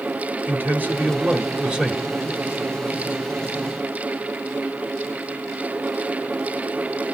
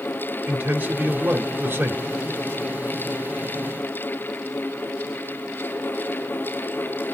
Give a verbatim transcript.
Intensity of light, the same.